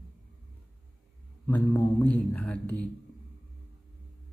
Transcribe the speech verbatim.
มันมองไม่เห็นฮาร์ดดิสก์